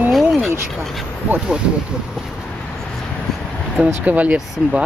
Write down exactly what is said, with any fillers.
Умничка. Вот, вот, вот, вот. Это наш кавалер Симба.